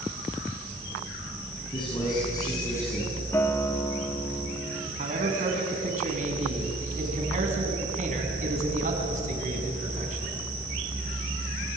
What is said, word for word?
This was two years ago. However perfect the picture may be, in comparison with the painter, it is in the utmost degree of imperfection.